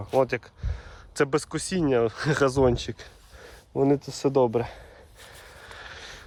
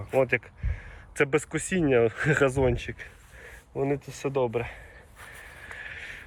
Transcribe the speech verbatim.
От як це без косіння газончик. Вони тут все добре.